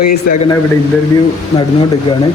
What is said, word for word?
Case ആക്കുന്ന ഇവിടെ interview നടന്നുകൊണ്ടിരിക്കുകയാണ്.